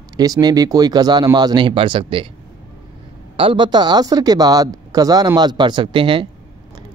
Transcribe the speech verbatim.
इसमें भी कोई क़ज़ा नमाज नहीं पढ़ सकते। अलबत्ता असर के बाद क़ज़ा नमाज पढ़ सकते हैं।